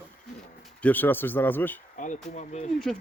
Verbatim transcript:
Pierwszy raz coś znalazłeś? Ale tu mamy...